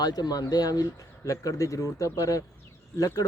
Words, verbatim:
ਹਾਲ 'ਚ ਮੰਨਦੇ ਆ ਵੀ ਲੱਕੜ ਦੀ ਜ਼ਰੂਰਤ ਹੈ, ਪਰ ਲੱਕੜ